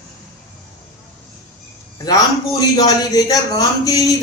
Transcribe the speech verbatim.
राम को ही गाली देकर राम के ही